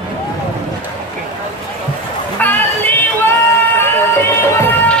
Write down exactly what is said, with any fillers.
Aliwa!